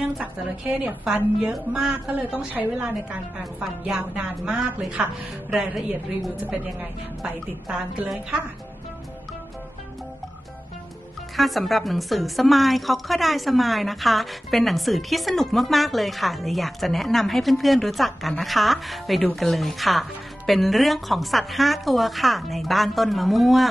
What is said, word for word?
เนื่องจากจระเข้เนี่ยฟันเยอะมากก็เลยต้องใช้เวลาในการแปรงฟันยาวนานมากเลยค่ะรายละเอียดรีวิวจะเป็นยังไงไปติดตามกันเลยค่ะค่ะสำหรับหนังสือ Smile Crocodile Smile นะคะเป็นหนังสือที่สนุกมากๆเลยค่ะเลยอยากจะแนะนำให้เพื่อนๆรู้จักกันนะคะไปดูกันเลยค่ะเป็นเรื่องของสัตว์ห้าตัวค่ะในบ้านต้นมะม่วง